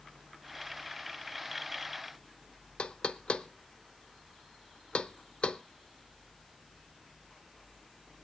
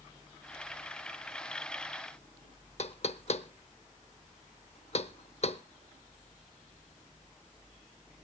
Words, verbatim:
(no speech)